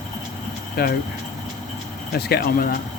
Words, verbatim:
So let's get on with that.